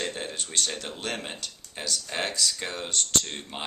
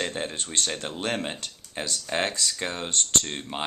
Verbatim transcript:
say that is we say the limit as x goes to